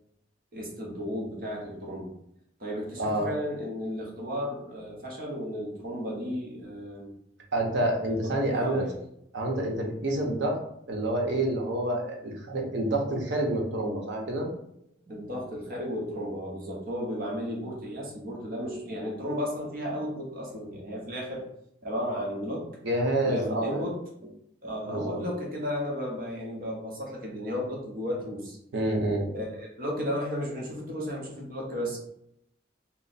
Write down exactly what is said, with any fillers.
قست الضغوط بتاعة الترومبة. طيب اكتشفت آه. فعلا ان الاختبار فشل وان الترومبة دي انت انت ثانية قبل انت انت بتقيس الضغط اللي هو ايه اللي هو الخارج، الضغط الخارج من الترومبة صح كده؟ الضغط الخارج من الترومبة بالظبط. هو بيبقى عامل لي بورت قياس. البورت ده مش يعني الترومبة اصلا فيها اوتبوت اصلا، يعني هي في الاخر عبارة عن بلوك جهاز بياخد اه انبوت. اه هو بالظبط. بلوك كده. انا ب... ب... يعني ببسط لك الدنيا. هو بلوك جواه تروس. امم البلوك ده احنا مش بنشوف التروس، احنا بنشوف البلوك بس.